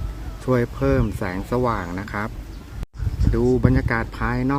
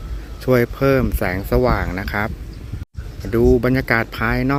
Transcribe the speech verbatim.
ช่วยเพิ่มแสงสว่างนะครับดูบรรยากาศภายนอก